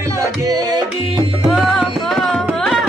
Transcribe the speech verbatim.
लगेगी।